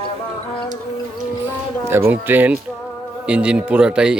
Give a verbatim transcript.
এবং train engine পুরাটাই